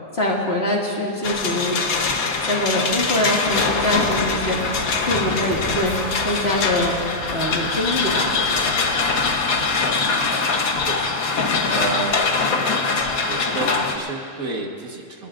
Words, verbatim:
再回来去进行再回来再回来去干涉这些，会不会会更加的呃有精力吧？其实对自己这种